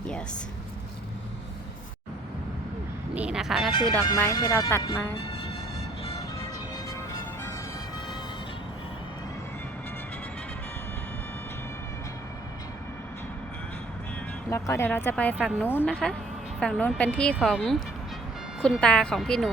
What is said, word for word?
yes นี่นะคะก็คือดอกไม้ที่เราตัดมาแล้วก็เดี๋ยวเราจะไปฝั่งนู้นนะคะฝั่งนู้นเป็นที่ของคุณตาของพี่หนู